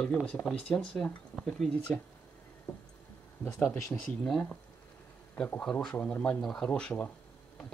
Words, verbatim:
Появилась опалесценция, как видите, достаточно сильная, как у хорошего, нормального, хорошего